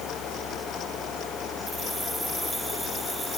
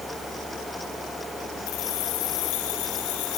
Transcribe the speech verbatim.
(no speech)